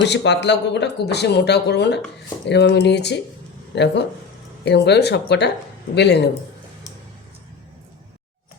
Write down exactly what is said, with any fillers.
বেশি পাতলাও করবো না, খুব বেশি মোটাও করবো না। এরকম আমি নিয়েছি, দেখো এরকম করে আমি সব কটা বেলে নেব।